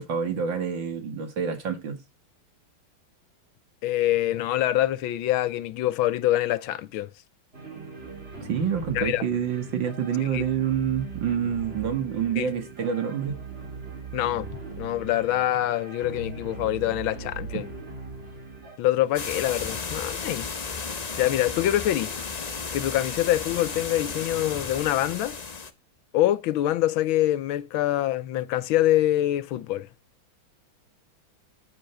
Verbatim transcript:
favorito gane, no sé, la Champions. Eh, no, la verdad preferiría que mi equipo favorito gane la Champions. Sí, nos Mira, contáis mira, que sería entretenido tener sí. un, un, nombre- un día que tenga tu nombre. No, no, la verdad yo creo que mi equipo favorito gane la Champions. El otro pa' qué, la verdad. No, ay. Ya, mira, ¿tú qué preferís? ¿Que tu camiseta de fútbol tenga diseño de una banda? ¿O que tu banda saque merca- mercancía de fútbol?